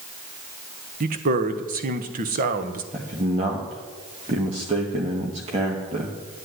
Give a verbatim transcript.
Each bird seemed to sound. I could not be mistaken in its character.